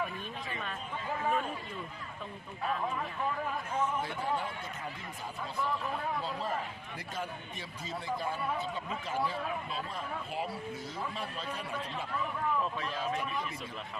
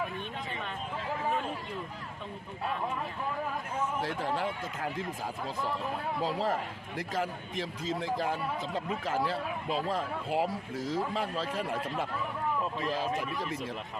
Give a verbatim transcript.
วันนี้ไม่ใช่มาลุ้นอยู่ตรงตรงกลางอย่างเงี้ยในฐานะประธานที่ปรึกษาสโมสรมองว่าในการเตรียมทีมในการสำหรับฤดูกาลนี้มองว่าพร้อมหรือมากน้อยแค่ไหนสำหรับตัวแซมบี้กบินครับ